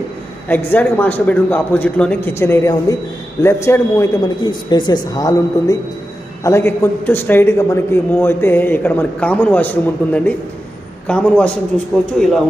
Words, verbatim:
ఎగ్జాక్ట్గా మాస్టర్ బెడ్రూమ్కి ఆపోజిట్లోనే kitchen area ఉంది. లెఫ్ట్ సైడ్ మూవ్ అయితే మనకి స్పేసియస్ హాల్ ఉంటుంది. అలాగే కొంచెం స్ట్రైట్గా మనకి మూవ్ అయితే ఇక్కడ మనకి కామన్ వాష్రూమ్ ఉంటుందండి. కామన్ వాష్రూమ్ చూసుకోవచ్చు ఇలా